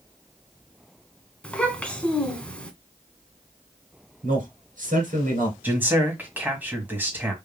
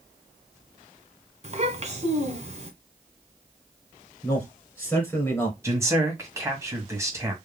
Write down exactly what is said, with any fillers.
Puppy. No, certainly not. Genseric captured this town.